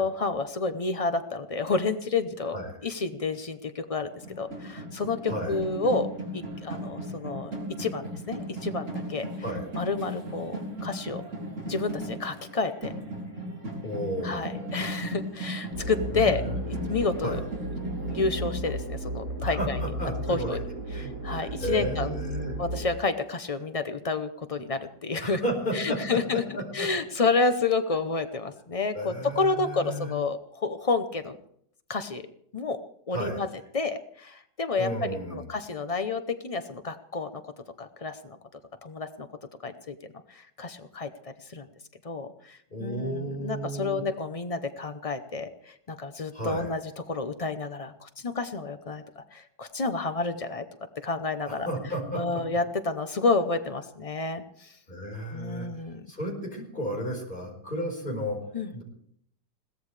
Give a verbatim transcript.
ファンはすごいミーハーだったので、オレンジレンジのはい。以心伝心っていう曲があるんですけど、その曲はい。を、いあの、そのいちばんですね、いちばんだけはい。丸々こう歌詞を自分たちで書き換えておはい。お。作って、い見事は優勝してですね、その大会に、あ、投票に。すごい。はい、いちねんかんええ。私が書いた歌詞をみんなで歌うことになるっていう。それはすごく覚えてますね。こう所々その、ええ。ほ本家の歌詞も織り交ぜはい。て、でもうやっぱりこの歌ん。詞の内容的にはその学校のこととか、クラスのこととか、友達のこととかについての歌詞を書いてたりするんですけど、おうーん、なんかそれをね、お。こうみんなで考えて、なんかずっとおんなはい。じところを歌いながら、こっちの歌詞の方が良くないとか、こっちの方がハマるんじゃないとかって考えながら、うーん、やってたのはすごい覚えてますね。うええ、ーん。それって結構あれですか、クラスのうん。